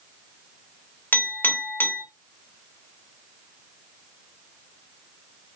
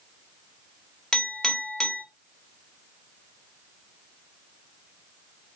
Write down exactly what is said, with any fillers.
(no speech)